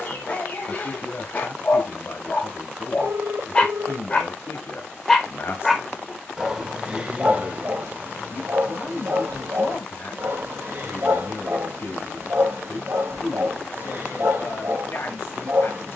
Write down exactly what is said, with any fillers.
The figure half hidden by the cupboard door is a female figure, massive. Mother remarks, "You cry like a dog, Max." With a merry giggle, Big fool. "Oh, Daddy, sweetheart,